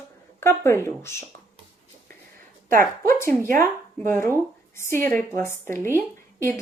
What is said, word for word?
капелюшок. Так, потім я беру сірий пластилін